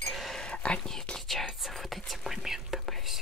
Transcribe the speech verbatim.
Они отличаются вот этим моментом и все.